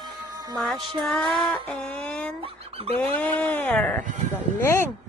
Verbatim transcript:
Masha and Bear. Galing!